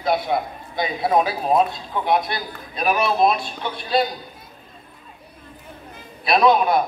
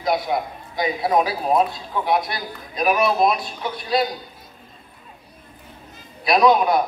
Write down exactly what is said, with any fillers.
আসা তাই এখানে অনেক মহান শিক্ষক আছেন, এনারাও মহান শিক্ষক ছিলেন। কেন আমরা